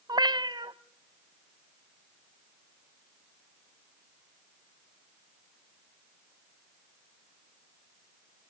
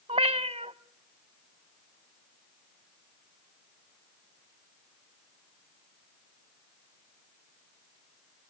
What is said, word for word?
(no speech)